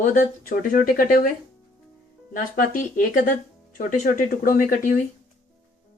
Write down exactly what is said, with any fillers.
दो अदद छोटे छोटे कटे हुए, नाशपाती एक अदद छोटे छोटे टुकड़ों में कटी हुई,